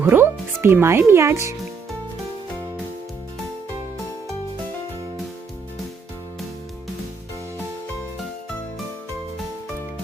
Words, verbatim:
Гру «Спіймай м'яч».